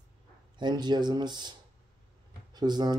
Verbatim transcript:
Hem cihazımız hızlandı